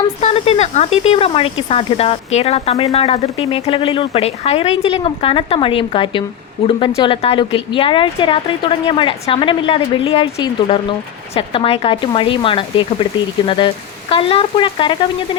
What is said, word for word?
സംസ്ഥാനത്ത് ഇന്ന് അതിതീവ്ര മഴയ്ക്ക് സാധ്യത. കേരള തമിഴ്നാട് അതിർത്തി മേഖലകളിൽ ഉൾപ്പെടെ ഹൈറേഞ്ചിലെങ്ങും കനത്ത മഴയും കാറ്റും. ഉടുമ്പൻചോല താലൂക്കിൽ വ്യാഴാഴ്ച രാത്രി തുടങ്ങിയ മഴ ശമനമില്ലാതെ വെള്ളിയാഴ്ചയും തുടർന്നു. ശക്തമായ കാറ്റും മഴയുമാണ് രേഖപ്പെടുത്തിയിരിക്കുന്നത്. കല്ലാർപ്പുഴ കരകവിഞ്ഞതിന്